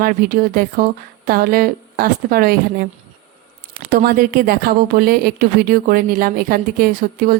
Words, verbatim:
আমার ভিডিও দেখো তাহলে আসতে পারো এখানে। তোমাদেরকে দেখাবো বলে একটু ভিডিও করে নিলাম। এখান থেকে সত্যি বলতে